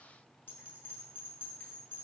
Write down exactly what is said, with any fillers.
(no speech)